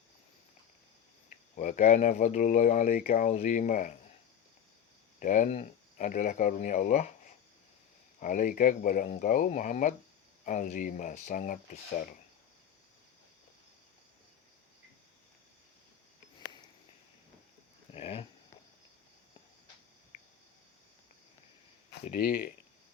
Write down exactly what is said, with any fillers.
Wa kana fadlullahi 'alaika 'azima. Dan adalah karunia Allah 'alaika kepada engkau Muhammad 'azima, sangat besar. Ya. Jadi